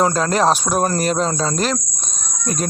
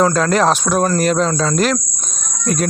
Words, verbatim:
ఉంటాయండి, హాస్పిటల్ కూడా near by ఉంటాయండి. మీకు